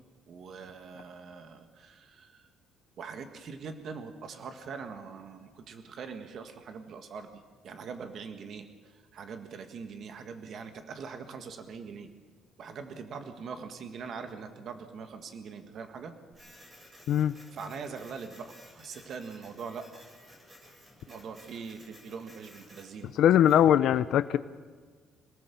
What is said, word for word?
و وحاجات كتير جدًا وبأسعار فعلًا أنا ما كنتش متخيّل إن في أصلًا حاجات بالأسعار دي، يعني حاجات بأربعين جنيه، حاجات بتلاتين جنيه، حاجات ب يعني كانت أغلى حاجة بخمسة وسبعين جنيه، وحاجات بتتباع بتلتمية وخمسين جنيه، أنا عارف إنها بتتباع بتلتمية وخمسين جنيه، أنت فاهم حاجة؟ إمم. فعينيّا زغللت بقى، حسّيت لأ إن الموضوع لأ، الموضوع فيه فيه لقمة عيش بنت لذينة. بس لازم الأول يعني تتأكد